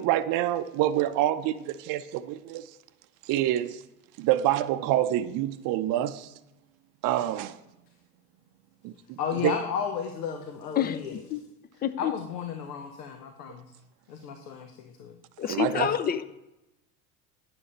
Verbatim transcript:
Right now, what we're all getting a chance to witness is the Bible calls it youthful lust. Um, oh, yeah, they, I always loved them old heads. I was born in the wrong time, I promise. That's my story, I'm sticking to it. She like told it.